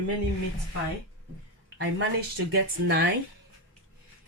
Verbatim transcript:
Remaining meat pie. I managed to get nine.